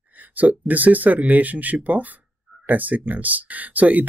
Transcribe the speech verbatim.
So this is the relationship of touch signals. So it